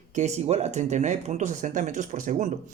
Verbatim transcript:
que es igual a treinta y nueve punto sesenta metros por segundo.